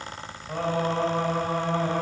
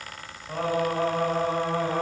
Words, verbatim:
(no speech)